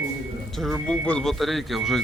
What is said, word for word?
Це ж був без батарейки, вже